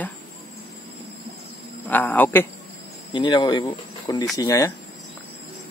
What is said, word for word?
Ah, oke. Okay. Ini Bapak Ibu kondisinya ya.